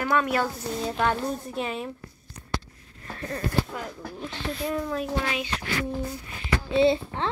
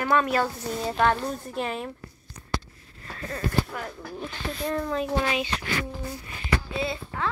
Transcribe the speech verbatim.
My mom yells at me if I lose the game. If I lose the game, like when I scream. If I